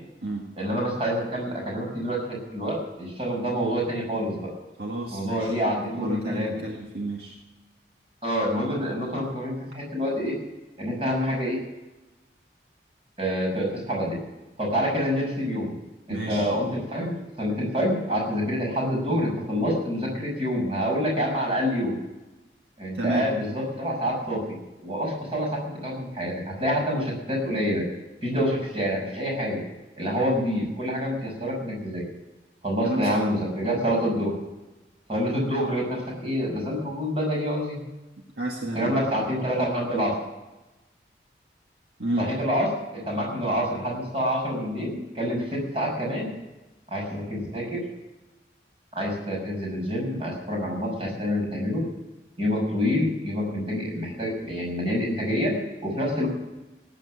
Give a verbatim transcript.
امم. انما بس عايز اتكلم اكلمك فيه دلوقتي حته الوقت، الشغف ده موضوع تاني خالص بقى. خلاص موضوع ليه ماشي، قعدتين مرة تانية وثلاثه. نتكلم فيه، ماشي. اه المهم ان النقطه اللي بكلمك في حته الوقت ايه؟ ان انت اهم حاجه ايه؟ آه تصحى بدري. طب تعالى كده نرسم يوم. انت ماشي. قمت الفجر، صليت الفجر، قعدت ذاكرت لحد الظهر، انت خلصت مذاكره يوم، هقول لك يا عم على الاقل يوم. يعني انت قاعد تمام. بالظبط سبع ساعات صافي، واصل سبع ساعات انت بتاخد في حياتك، هتلاقي حتى مشتتات قليله، مفيش دوشه في الشارع، مفيش اي حاجه، الهواء نضيف، كل حاجه بتيسرك انك تذاكر. خلصت كلام يا عم صح. مذاكره، جت صلاه الظهر، صليت الظهر لقيت نفسك ايه، بس انت المفروض بدأ ايه قصدي؟ عايز تنام لك ساعتين ثلاثه لحد العصر. صحيت امم. العصر، انت معاك من العصر لحد الساعه عشرة بالليل، اتكلم ست ساعات كمان. عايز تذاكر تذاكر، عايز تنزل الجيم، عايز تتفرج على الماتش، عايز تعمل اللي تعمله. يومك طويل، يومك محتاج محتاج يعني مليان انتاجيه، وفي نفس الوقت